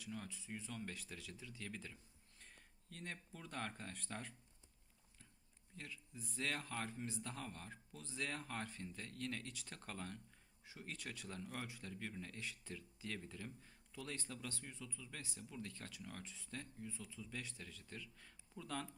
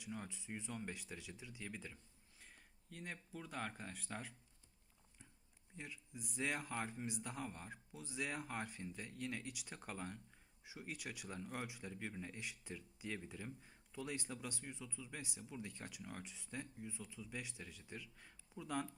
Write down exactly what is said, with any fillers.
açının ölçüsü yüz on beş derecedir diyebilirim. Yine burada arkadaşlar bir Z harfimiz daha var. Bu Z harfinde yine içte kalan şu iç açıların ölçüleri birbirine eşittir diyebilirim. Dolayısıyla burası yüz otuz beş ise buradaki açının ölçüsü de yüz otuz beş derecedir. Buradan